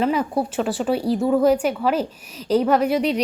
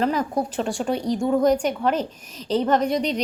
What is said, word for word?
বললাম না খুব ছোট ছোট ইঁদুর হয়েছে ঘরে, এইভাবে যদি